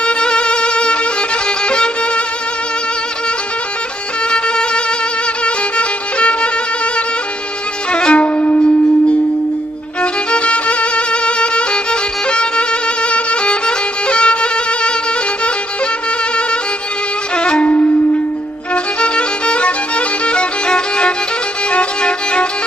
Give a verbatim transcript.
(no speech)